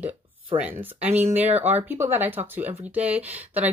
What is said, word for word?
friends. I mean, there are people that I talk to every day that I